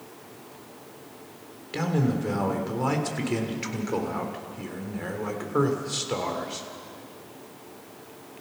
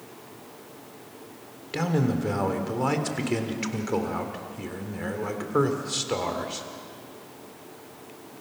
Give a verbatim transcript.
Down in the valley, the lights began to twinkle out here and there like earth stars.